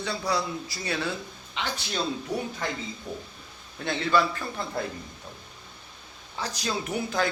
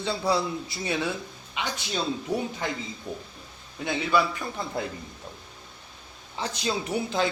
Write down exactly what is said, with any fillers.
소장판 중에는 아치형 돔 타입이 있고 그냥 일반 평판 타입이 있다고. 아치형 돔 타입